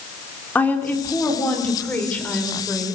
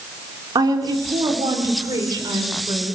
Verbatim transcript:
I am in poor one to preach, I am afraid.